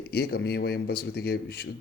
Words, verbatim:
एकमेव ಎಂಬ ಶ್ರುತಿಗೆ ವಿಶುದ್ಧ